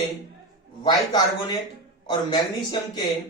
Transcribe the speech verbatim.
Y carbonate और magnesium के